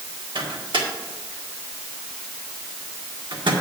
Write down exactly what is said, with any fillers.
(no speech)